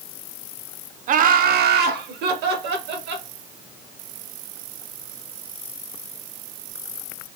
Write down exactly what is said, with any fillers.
Ah!